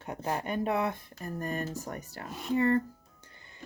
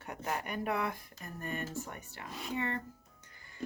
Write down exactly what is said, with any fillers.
cut that end off and then slice down here.